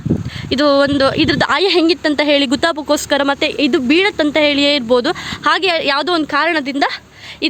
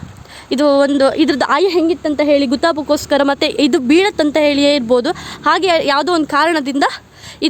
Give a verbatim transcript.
ಇದು ಒಂದು ಇದ್ರದ್ದು ಆಯ ಹೆಂಗಿತ್ತಂತ ಹೇಳಿ ಗೊತ್ತಾಗೋಕ್ಕೋಸ್ಕರ ಮತ್ತು ಇದು ಬೀಳತ್ತಂತ ಹೇಳಿಯೇ ಇರ್ಬೋದು. ಹಾಗೆ ಯಾವುದೋ ಒಂದು ಕಾರಣದಿಂದ